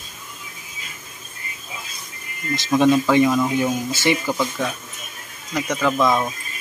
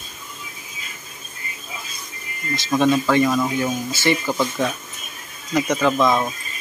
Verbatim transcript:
mas magandang pa rin yung, ano, yung safe kapag ka nagtatrabaho.